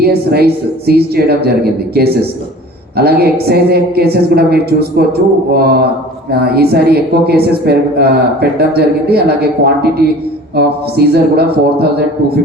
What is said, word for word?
TS rice seize చేయడం జరిగింది కేసెస్లో. అలాగే ఎక్సైజ్ కేసెస్ కూడా మీరు చూసుకోవచ్చు. ఈసారి ఎక్కువ కేసెస్ పెట్టడం జరిగింది. అలాగే క్వాంటిటీ ఆఫ్ సీజర్ కూడా ఫోర్ థౌజండ్ టూ ఫిఫ్టీ